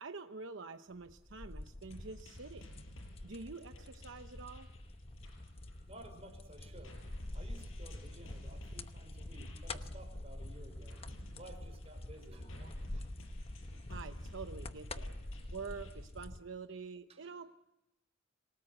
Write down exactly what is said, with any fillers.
I don't realize how much time I spend just sitting. Do you exercise at all? Not as much as I should. I used to go to the gym about three times a week, but I stopped about a year ago. Life just got busy. I totally get that. Work, responsibility, it all